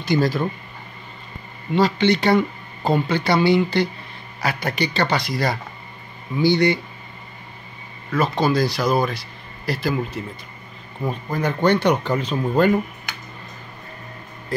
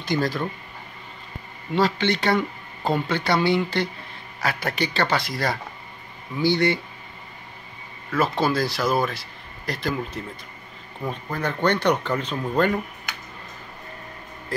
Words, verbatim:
multímetros no explican completamente hasta qué capacidad mide los condensadores este multímetro. Como se pueden dar cuenta, los cables son muy buenos.